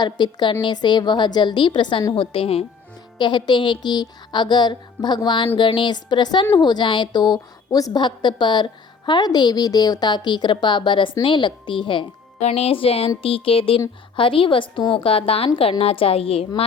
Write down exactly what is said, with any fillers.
अर्पित करने से वह जल्दी प्रसन्न होते हैं। कहते हैं कि अगर भगवान गणेश प्रसन्न हो जाएं तो उस भक्त पर हर देवी देवता की कृपा बरसने लगती है। गणेश जयंती के दिन हरी वस्तुओं का दान करना चाहिए।